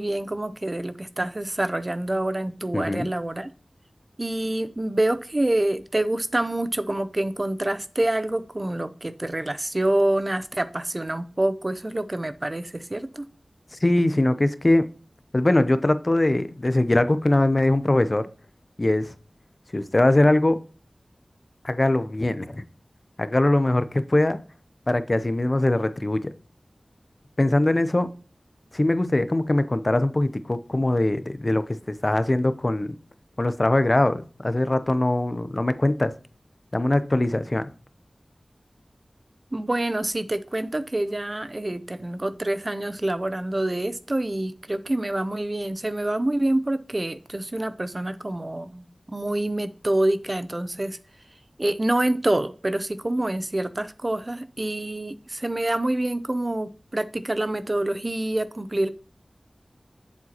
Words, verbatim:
Bien como que de lo que estás desarrollando ahora en tu área Ujú. laboral y veo que te gusta mucho, como que encontraste algo con lo que te relacionas, te apasiona un poco, eso es lo que me parece, ¿cierto? Sí, sino que es que, pues bueno, yo trato de, de seguir algo que una vez me dijo un profesor y es, si usted va a hacer algo, hágalo bien, hágalo lo mejor que pueda para que así mismo se le retribuya. Pensando en eso, sí me gustaría como que me contaras un poquitico como de, de, de lo que te estás haciendo con, con los trabajos de grado. Hace rato no, no no me cuentas, dame una actualización. Bueno, sí, te cuento que ya eh, tengo tres años laborando de esto y creo que me va muy bien. Se me va muy bien porque yo soy una persona como muy metódica, entonces, eh, no en todo, pero sí como en ciertas cosas y se me da muy bien como practicar la metodología, cumplir